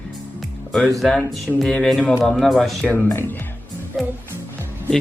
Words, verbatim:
O yüzden şimdi benim odamla başlayalım bence. Evet.